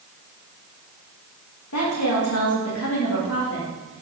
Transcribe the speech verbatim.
That tale tells of the coming of a prophet,